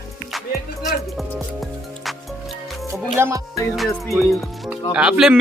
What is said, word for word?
आपले